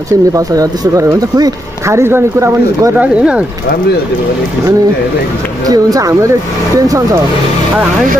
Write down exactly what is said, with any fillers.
चाहिँ नेपाल सरकार त्यसो गरेर हुन्छ खोइ खारिज गर्ने कुरा पनि गरिरहेको होइन अनि के हुन्छ हाम्रो चाहिँ टेन्सन छ अब हामी त